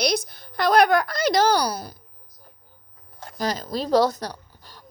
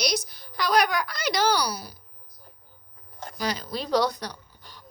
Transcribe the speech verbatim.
However, I don't. But we both know.